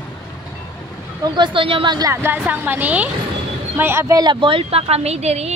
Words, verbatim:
Kung gusto nyo maglaga sang mani, may available pa kami diri.